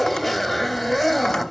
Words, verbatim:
(no speech)